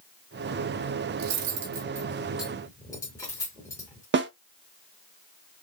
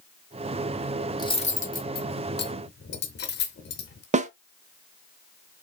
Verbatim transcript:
(no speech)